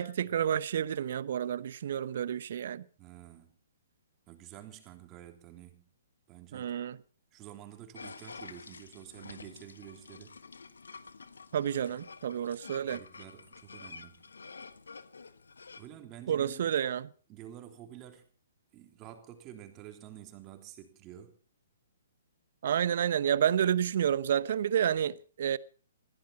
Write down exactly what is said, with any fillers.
belki tekrar başlayabilirim ya bu aralar. Düşünüyorum da öyle bir şey yani. He. Ya güzelmiş kanka, gayet de hani bence Hmm, şu zamanda da çok ihtiyaç oluyor çünkü sosyal medya içerik üreticileri, tabii canım. Tabii orası öyle. içerikler çok önemli. Öyle hani, bence Orası genel, öyle ya. genel olarak hobiler rahatlatıyor, mental açıdan da insan rahat hissettiriyor. Aynen aynen. Ya ben de öyle düşünüyorum zaten. Bir de yani